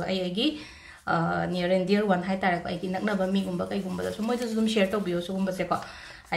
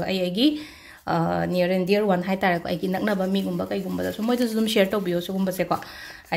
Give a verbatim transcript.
I near and dear one high tire, I can never me gumba, I gumba, so much as them share to be also gumba seco.